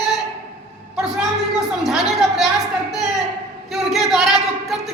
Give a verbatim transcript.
परशुराम जी को समझाने का प्रयास करते हैं कि उनके द्वारा जो कृत्य